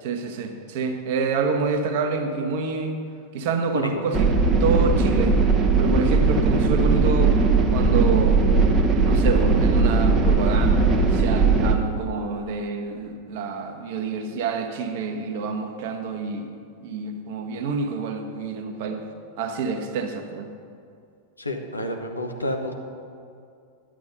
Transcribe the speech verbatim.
Sí, sí, sí, sí, es algo muy destacable y muy, quizás no conozco así todo Chile, pero por ejemplo es como súper bonito cuando, no sé, en una propaganda comercial hablan como de la biodiversidad de Chile y lo van mostrando y, y es como bien único igual vivir en un país así de extensa. Sí, a mí también me gusta,